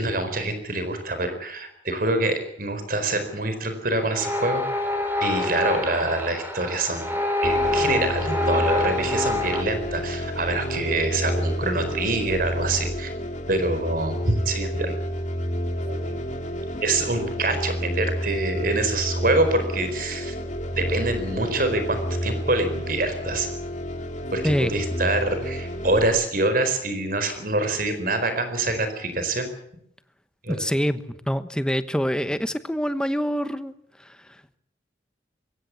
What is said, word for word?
que a mucha gente le gusta, pero te juro que me gusta ser muy estructurado con esos juegos. Y claro, la- las historias son, en general, todos los R P G son bien lentas, a menos que sea como un Chrono Trigger, algo así. Pero sí, entiendo. Es un cacho meterte en esos juegos porque dependen mucho de cuánto tiempo le inviertas. Porque Sí, puedes estar horas y horas y no, no recibir nada a cambio de esa gratificación. sí, no, sí, de hecho, e- e- ese es como el mayor,